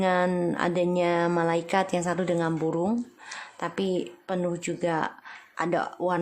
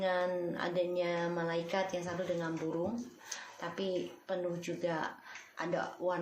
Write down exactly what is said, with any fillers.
dengan adanya malaikat yang satu dengan burung, tapi penuh juga ada warna